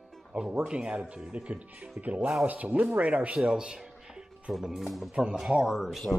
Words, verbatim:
of a working attitude. It could, it could allow us to liberate ourselves from the, from the horrors of